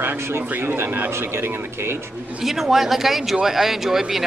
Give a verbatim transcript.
Actually, for you, then actually getting in the cage? You know what? Like I enjoy, I enjoy being